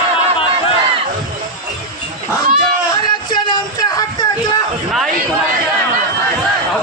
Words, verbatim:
आमच्या आरक्षण आमच्या हक्काचं नाही.